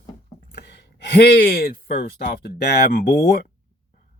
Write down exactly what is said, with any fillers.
head first off the diving board.